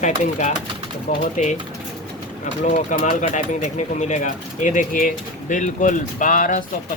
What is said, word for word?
Typing का, तो बहुत ही आप लोगों को कमाल का टाइपिंग देखने को मिलेगा। ये देखिए बिल्कुल बारह सौ